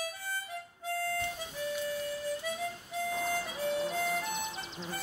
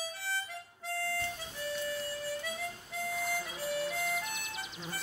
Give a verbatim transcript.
(no speech)